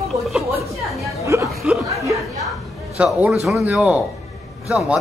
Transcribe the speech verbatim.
뭐지? 원치 아니야? 전화기 아니야? 자, 오늘 저는요 그냥